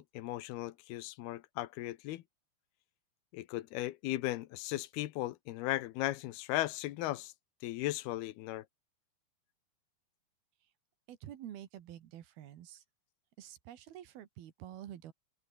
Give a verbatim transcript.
emotional cues more accurately. It could e- even assist people in recognizing stress signals they usually ignore. It would make a big difference, especially for people who don't